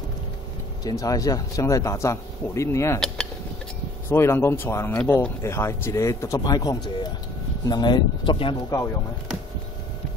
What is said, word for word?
检查一下，像在打仗。哦，恁娘！所以人讲带两个某会害，一个就足歹控制啊，两个足惊无够用的。